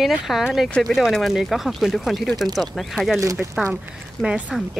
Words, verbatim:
นี่นะคะในคลิปวิดีโอในวันนี้ก็ขอบคุณทุกคนที่ดูจนจบนะคะอย่าลืมไปตามแม่สาม